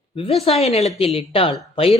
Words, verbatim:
விவசாய நிலத்தில் இட்டால் பயிர்